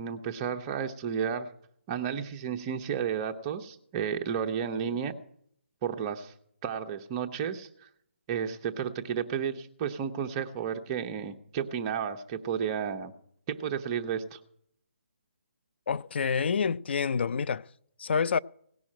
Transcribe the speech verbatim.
empezar a estudiar análisis en ciencia de datos, eh, lo haría en línea por las tardes, noches, este, pero te quería pedir pues un consejo, a ver qué, qué opinabas, qué podría, qué podría salir de esto. Ok, entiendo. Mira, ¿sabes algo?